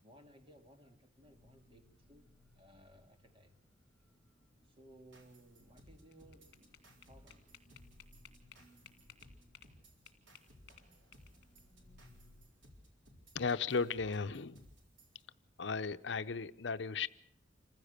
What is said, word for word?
one idea, one entrepreneur, one breakthrough uh, at a time. So, what is your thought on it? Absolutely, um, I agree that you